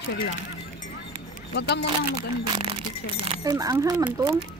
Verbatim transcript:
Picture lang. Huwag ka munang mag-ano. Picture lang. Ay, maanghang man to.